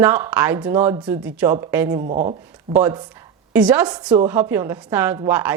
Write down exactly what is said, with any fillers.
Now I do not do the job anymore, but it's just to help you understand why I